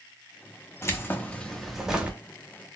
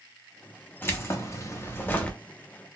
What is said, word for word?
(no speech)